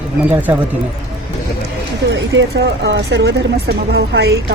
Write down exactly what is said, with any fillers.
मंडळाच्या वतीने इथे याचा सर्वधर्म समभाव हा एक